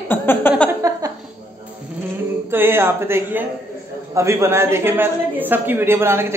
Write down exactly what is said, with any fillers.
तो ये यहाँ पे देखिए अभी बनाया, देखिए मैं सबकी वीडियो बनाने के